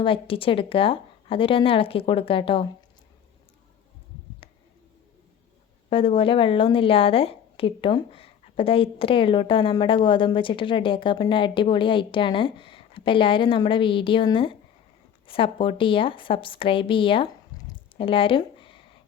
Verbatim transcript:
വറ്റിച്ചെടുക്കുക. അതൊരൊന്ന് ഇളക്കി കൊടുക്കുക കേട്ടോ. അപ്പോൾ അതുപോലെ വെള്ളമൊന്നും ഇല്ലാതെ കിട്ടും. അപ്പോൾ ഇതാ ഇത്രയേ ഉള്ളൂ കേട്ടോ നമ്മുടെ ഗോതമ്പ് വെച്ചിട്ട് റെഡിയാക്കുക. പിന്നെ അടിപൊളി ഐറ്റമാണ്. അപ്പോൾ എല്ലാവരും നമ്മുടെ വീഡിയോ ഒന്ന് സപ്പോർട്ട് ചെയ്യുക, സബ്സ്ക്രൈബ് ചെയ്യുക. എല്ലാവരും